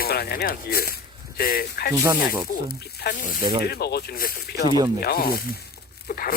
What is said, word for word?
하냐면 이제 칼슘이 아니고 비타민 D를 먹어주는 게 좀 필요하거든요. 다른